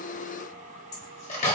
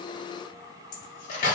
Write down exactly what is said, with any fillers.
(no speech)